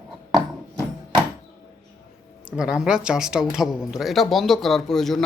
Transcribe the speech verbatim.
এবার আমরা চার্জটা উঠাবো বন্ধুরা। এটা বন্ধ করার প্রয়োজন